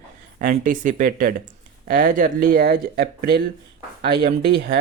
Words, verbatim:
anticipated. As early as April, I M D had